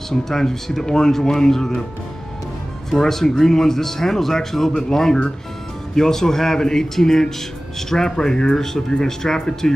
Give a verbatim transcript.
Sometimes you see the orange ones or the fluorescent green ones. This handle's actually a little bit longer. You also have an eighteen inch strap right here, so if you're going to strap it to